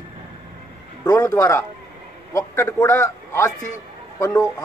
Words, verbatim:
డ్రోన్ల ద్వారా ఒక్కటి కూడా ఆస్తి పన్ను